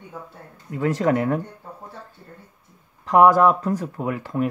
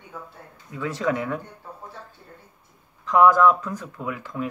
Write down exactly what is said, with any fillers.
이번 시간에는 파자 분수법을 통해서